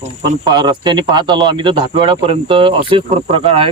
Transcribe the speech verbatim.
पण रस्त्याने पाहत आलो आम्ही तर धापेवाड्यापर्यंत असेच प्रकार आहेत.